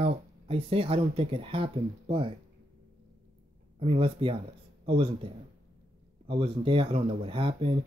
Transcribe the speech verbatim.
Now, I say I don't think it happened, but, I mean, let's be honest. I wasn't there. I wasn't there. I don't know what happened.